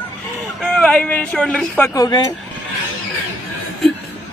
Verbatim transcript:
भाई मेरे शोल्डर पक हो गए।